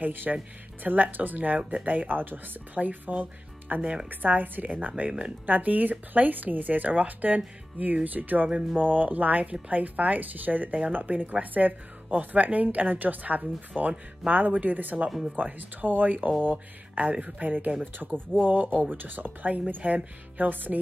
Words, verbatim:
notification to let us know that they are just playful and they're excited in that moment. Now, these play sneezes are often used during more lively play fights to show that they are not being aggressive or threatening and are just having fun. Milo would do this a lot when we've got his toy, or um, if we're playing a game of tug of war or we're just sort of playing with him, he'll sneeze